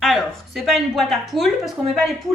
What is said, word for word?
Alors, c'est pas une boîte à poules parce qu'on met pas les poules